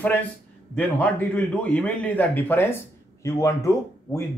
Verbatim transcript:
difference, then what it will do? Immediately the difference he want to withdraw.